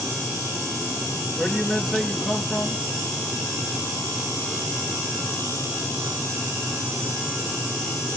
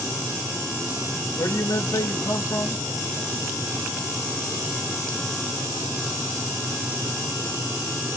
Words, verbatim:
Where do you men say you come from?